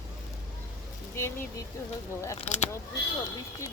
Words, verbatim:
daily দিতে হইব, এখন রোদ দিত, বৃষ্টির